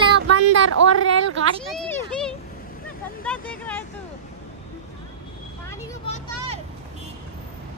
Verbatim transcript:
बंदर और रेलगाड़ी गंदा देख रहा है तू। पानी की बोतल